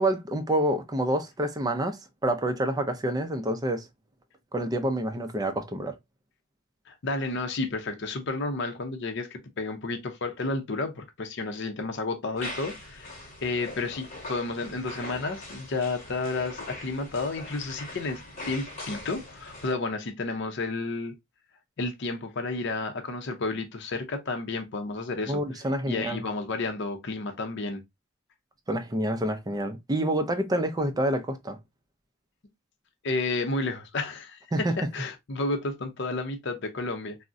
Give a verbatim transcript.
igual un poco, como dos, tres semanas para aprovechar las vacaciones, entonces con el tiempo me imagino que me voy a acostumbrar. Dale, no, sí, perfecto. Es súper normal cuando llegues que te pegue un poquito fuerte la altura, porque pues si uno se siente más agotado y todo. Eh, pero sí, podemos en, en dos semanas ya te habrás aclimatado, incluso si tienes tiempito. O sea, bueno, así tenemos el, el tiempo para ir a, a conocer pueblitos cerca, también podemos hacer eso. Uy, suena Y ahí genial, vamos variando clima también. suena genial, suena genial. ¿Y Bogotá qué tan lejos está de la costa? Eh, muy lejos. Bogotá está en toda la mitad de Colombia.